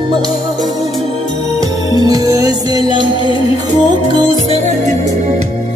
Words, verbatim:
mơ. Mưa rơi làm thêm khó câu dẫn tình